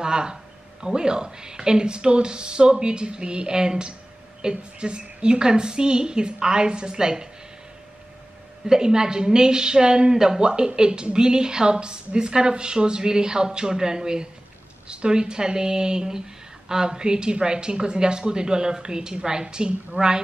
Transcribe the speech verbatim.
uh, a whale, and it's told so beautifully, and it's just, you can see his eyes, just like the imagination, the what it, it really helps. This kind of shows really help children with storytelling, um, creative writing, because in their school they do a lot of creative writing, rhyme